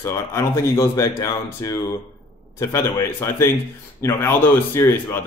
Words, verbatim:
So I don't think he goes back down to to featherweight. So I think, you know, if Aldo is serious about